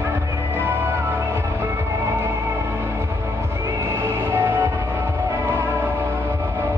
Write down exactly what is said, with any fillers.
(no speech)